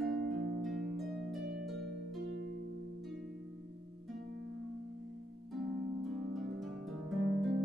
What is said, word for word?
(no speech)